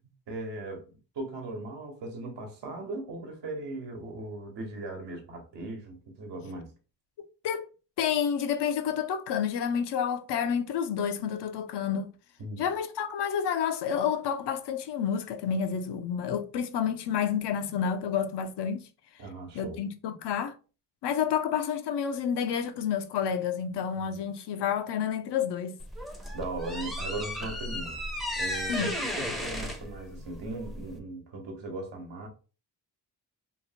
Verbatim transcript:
É, tocar normal, fazendo passada, ou prefere o dedilhado mesmo, arpejo? O que você gosta mais? Depende, depende do que eu tô tocando. Geralmente eu alterno entre os dois quando eu tô tocando. Hum. Geralmente eu toco mais os negócios. Eu, eu toco bastante música também, às vezes, uma, eu, principalmente mais internacional, que eu gosto bastante. Ah, Eu show. tento tocar. Mas eu toco bastante também os hinos da igreja com os meus colegas, então a gente vai alternando entre os dois. Da hora, hein? Agora eu tenho uma pergunta. É, de músicas internacionais, assim, tem um, um um cantor que você gosta mais?